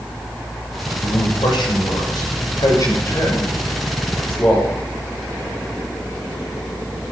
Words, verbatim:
And the only question was, how did you know? Well,